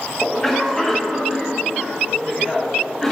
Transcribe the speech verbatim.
(no speech)